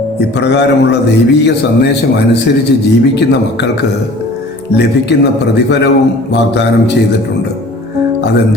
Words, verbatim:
ഇപ്രകാരമുള്ള ദൈവീക സന്ദേശം അനുസരിച്ച് ജീവിക്കുന്ന മക്കൾക്ക് ലഭിക്കുന്ന പ്രതിഫലവും വാഗ്ദാനം ചെയ്തിട്ടുണ്ട്. അതെന്താ?